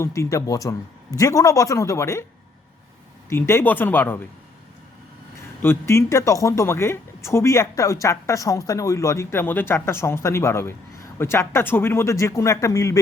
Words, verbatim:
তিনটা বচন, যে কোনো বচন হতে পারে, তিনটাই বচন বার হবে। তো ওই তিনটা তখন তোমাকে ছবি একটা, ওই চারটা সংস্থানে, ওই লজিকটার মধ্যে চারটা সংস্থানই বার হবে, ওই চারটা ছবির মধ্যে যে কোনো একটা মিলবে।